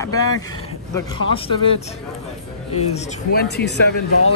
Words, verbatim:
Back, the cost of it is twenty-seven dollars.